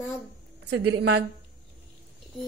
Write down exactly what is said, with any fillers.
Mag. Kasi dili mag.